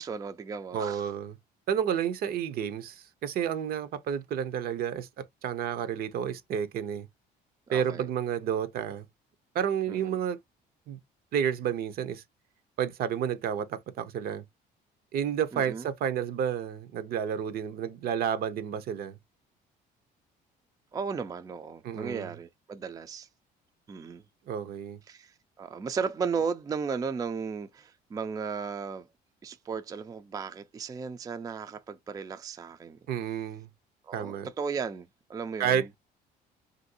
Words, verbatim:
So 'no, tignan mo. Oo. Tanong ko lang, yung sa E-games, kasi ang napapanood ko lang talaga is at tsaka nakaka-relate ako is Tekken, eh. Pero 'pag Okey. mga Dota, parang yung Mm. mga players ba minsan is 'pag sabi mo nagkawatak-watak sila, in the fight Mm. sa finals ba naglalaro din naglalaban din ba sila? Oo naman, oo. Mm. Nangyayari madalas. Mm. Okey. Oo, masarap manood ng ano, ng mga sports. Alam mo kung bakit? Isa yan sa nakakapagpa-relax sa'kin, eh. Mm, Oo, tama. totoo yan, alam mo Kahit yun?